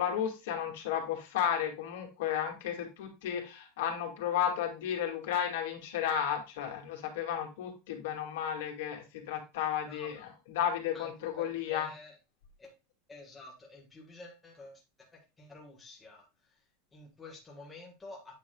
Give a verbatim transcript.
la Russia non ce la può fare, comunque anche se tutti hanno provato a dire l'Ucraina vincerà, cioè lo sapevano tutti bene o male che si trattava di No, no, Davide anche contro Golia. perché eh, esatto, e in più bisogna considerare che la Russia in questo momento ha